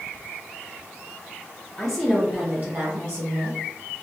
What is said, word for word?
I see no impediment to that, Monseigneur.